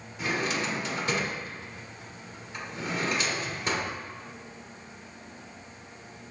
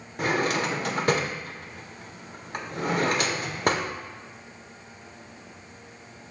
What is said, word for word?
(no speech)